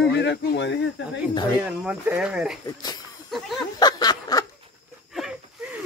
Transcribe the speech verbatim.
मेरा कुमार है मन से है मेरे